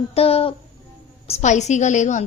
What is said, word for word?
అంత స్పైసీగా లేదు.